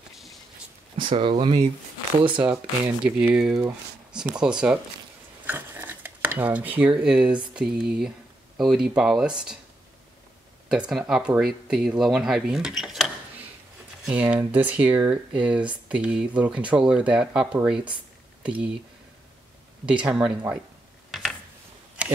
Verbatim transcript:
So let me pull this up and give you some close-up. Um, here is the L E D ballast that's going to operate the low and high beam. And this here is the little controller that operates the daytime running light.